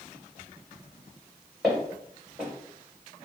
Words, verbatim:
(no speech)